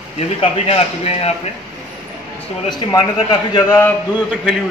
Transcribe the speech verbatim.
ये भी काफ़ी जन आ चुके हैं यहाँ पे। इसकी मतलब इसकी मान्यता काफ़ी ज़्यादा दूर तक फैली हुई